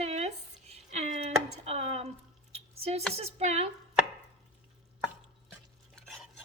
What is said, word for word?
this, and um, as soon as this is brown,